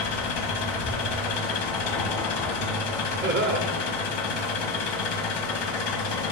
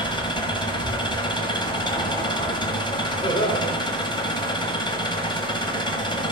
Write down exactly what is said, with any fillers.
(no speech)